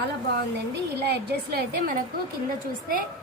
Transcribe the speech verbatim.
చాలా బాగుందండి. ఇలా ఎడ్జెస్ లో అయితే మనకు కింద చూస్తే